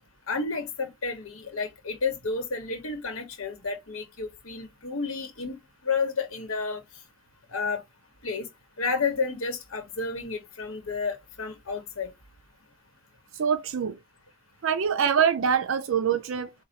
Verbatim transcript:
unacceptably, like it is those uh, little connections that make you feel truly impressed in the uh, place rather than just observing it from the from outside. So true. Have you ever done a solo trip?